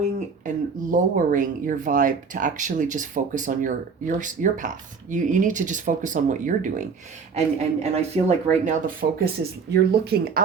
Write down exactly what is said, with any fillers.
and lowering your vibe to actually just focus on your your your path. You you need to just focus on what you're doing. And and and I feel like right now the focus is you're looking out.